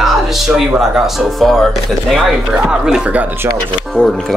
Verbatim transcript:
I'll just show you what I got so far. The thing I, I really forgot that y'all was recording because